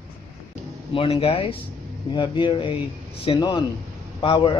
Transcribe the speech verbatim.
Morning guys, we have here a Xenon power